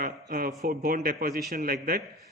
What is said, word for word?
uh, for bone deposition like that.